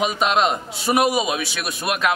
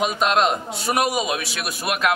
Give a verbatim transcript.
सफलता र सुनौलो भविष्यको शुभकामना